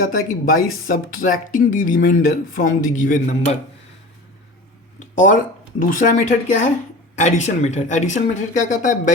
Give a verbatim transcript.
आता है कि by subtracting the remainder from the given number. और दूसरा मेथड क्या है, एडिशन मेथड। एडिशन मेथड क्या कहता है,